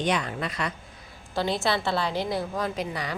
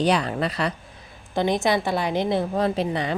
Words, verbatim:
อย่างนะคะตัวนี้จะอันตรายนิดนึงเพราะมันเป็นน้ำ